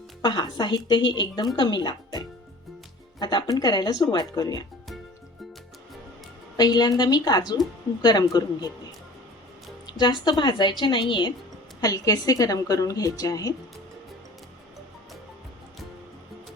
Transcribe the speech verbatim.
पहा, साहित्यही एकदम कमी लागतंय. आता आपण करायला सुरुवात करूया. पहिल्यांदा मी काजू गरम करून घेते. जास्त भाजायचे नाहीयेत, हलकेसे गरम करून घ्यायचे आहेत.